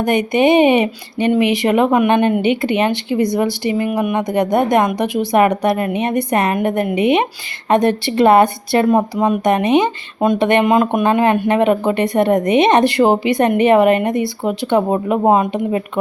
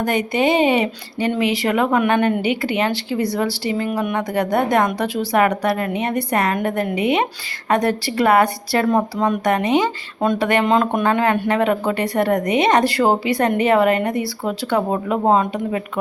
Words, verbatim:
అదైతే నేను మీషోలో కొన్నానండి. క్రియాన్స్కి విజువల్ స్ట్రీమింగ్ ఉన్నది కదా, దాంతో చూసి ఆడతాడని. అది శాండ్దండి. అది వచ్చి గ్లాస్ ఇచ్చాడు మొత్తం అంతా అని. ఉంటుందేమో అనుకున్నాను, వెంటనే విరగొట్టేశారు. అది అది షో పీస్ అండి, ఎవరైనా తీసుకోవచ్చు. కబోర్డ్లో బాగుంటుంది పెట్టుకో.